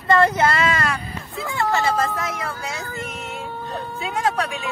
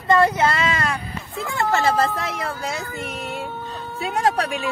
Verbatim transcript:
daw siya. Sino nagpalabas sa'yo, Bessie? Sino nagpabili